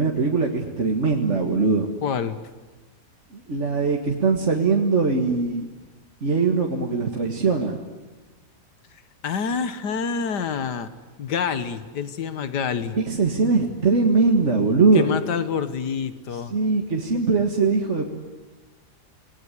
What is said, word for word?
Una película que es tremenda, boludo. ¿Cuál? La de que están saliendo y, y hay uno como que los traiciona. Ajá. Gali, él se llama Gali. Esa escena es tremenda, boludo. Que mata al gordito. Sí, que siempre hace de hijo de...